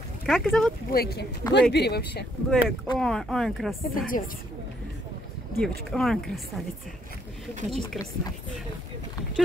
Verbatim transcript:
Как зовут? Блэки. Блэкбери вообще. Блэк. Ой, ой, красавица. Это девочка. Девочка. Ой, красавица. Значит, красавица.